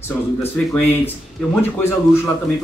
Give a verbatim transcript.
são as dúvidas frequentes, tem um monte de coisa luxo lá também